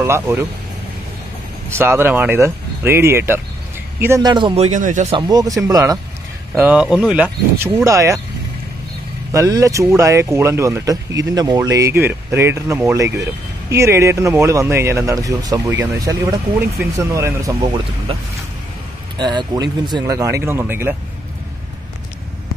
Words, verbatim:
ഉള്ള ഒരു സാധനമാണിത്, റേഡിയേറ്റർ. ഇതെന്താണ് സംഭവിക്കുന്നത് വെച്ചാൽ സംഭവമൊക്കെ സിമ്പിളാണ്. ഒന്നുമില്ല, ചൂടായ നല്ല ചൂടായ കൂളന്റ് വന്നിട്ട് ഇതിന്റെ മുകളിലേക്ക് വരും, റേഡിയേറ്ററിന്റെ മുകളിലേക്ക് വരും. ഈ റേഡിയേറ്ററിന്റെ മുകളിൽ വന്നു കഴിഞ്ഞാൽ എന്താണ് സംഭവിക്കാന്ന് വെച്ചാൽ ഇവിടെ കൂളിംഗ് ഫിൻസ് എന്ന് പറയുന്ന ഒരു സംഭവം കൊടുത്തിട്ടുണ്ട്. കൂളിംഗ് ഫിൻസ് നിങ്ങളെ കാണിക്കണമെന്നുണ്ടെങ്കിൽ